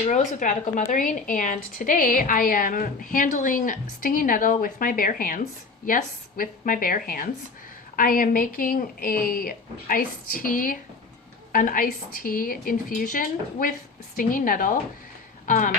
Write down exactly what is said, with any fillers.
Rose with Radical Mothering, and today I am handling stinging nettle with my bare hands. Yes, with my bare hands. I am making a iced tea, an iced tea infusion with stinging nettle. Um,